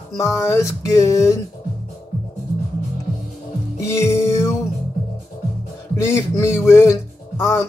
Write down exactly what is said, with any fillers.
my skin. You leave me when I'm